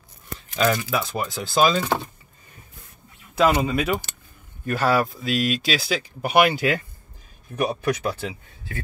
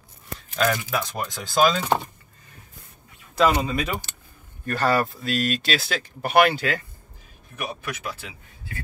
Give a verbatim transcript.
Um, that's why it's so silent. Down on the middle, you have the gear stick. Behind here, you've got a push button. So if you